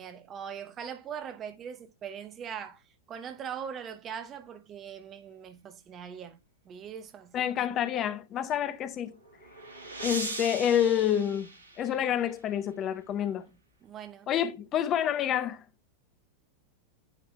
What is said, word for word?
Ay, ojalá pueda repetir esa experiencia con otra obra, lo que haya, porque me, me fascinaría vivir eso así. Me encantaría, vas a ver que sí. Este, el, es una gran experiencia, te la recomiendo. Bueno. Oye, pues bueno, amiga.